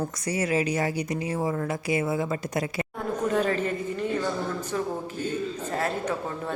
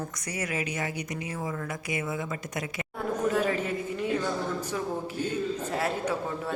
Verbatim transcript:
ಮುಗಿಸಿ ರೆಡಿ ಆಗಿದ್ದೀನಿ ಹೊರಡೋಕ್ಕೆ. ಇವಾಗ ಬಟ್ಟೆ ತರಕ್ಕೆ ನಾನು ಕೂಡ ರೆಡಿ ಆಗಿದ್ದೀನಿ. ಇವಾಗ ಹುಣಸೂರ್ಗೆ ಹೋಗಿ ಸ್ಯಾರಿ ತಗೊಂಡು